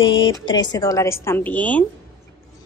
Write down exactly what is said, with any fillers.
de trece dólares también.